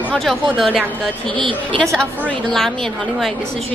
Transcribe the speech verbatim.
然后就有获得两个提议，一个是 Afuri 的拉面，然后另外一个是去